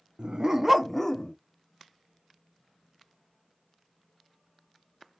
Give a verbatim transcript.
(no speech)